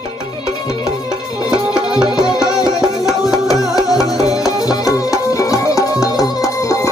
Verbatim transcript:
(no speech)